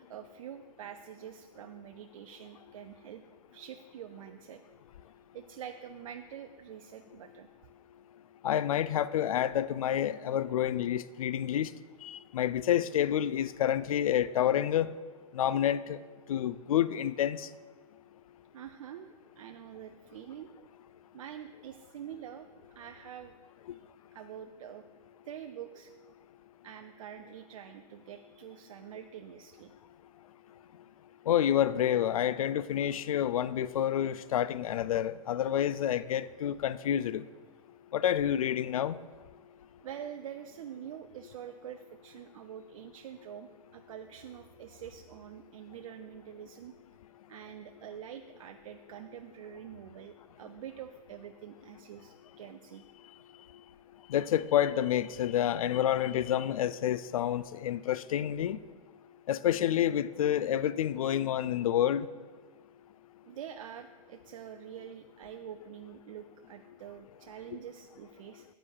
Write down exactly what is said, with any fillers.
A few passages from meditation can help shift your mindset. It's like a mental reset button. I might have to add that to my ever-growing list, reading list. My besides table is currently a towering nominant to good intense. Uh huh, I know that feeling. Mine is similar. I have about uh, three books I'm currently trying to get through simultaneously. Oh, you are brave. I tend to finish uh, one before starting another. Otherwise, I get too confused. What are you reading now? Well, there is a new historical fiction about ancient Rome, a collection of essays on environmentalism, and a light hearted contemporary novel, a bit of everything as you s- can see. That's a quite the mix. The environmentalism essay sounds interestingly, especially with uh, everything going on in the world. They are, it's a really eye opening look at the challenges we face